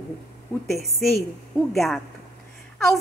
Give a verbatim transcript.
O terceiro, o gato.